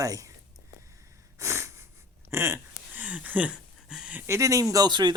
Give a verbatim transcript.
It didn't even go through